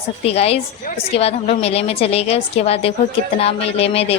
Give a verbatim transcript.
सकती गाइज। उसके बाद हम लोग मेले में चले गए। उसके बाद देखो कितना मेले में देखो